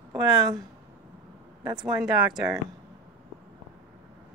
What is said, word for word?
Well, that's one doctor.